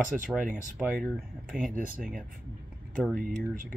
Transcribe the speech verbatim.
It's riding a Spider. I painted this thing at thirty years ago.